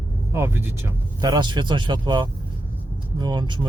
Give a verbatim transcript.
O, widzicie, teraz świecą światła, wyłączmy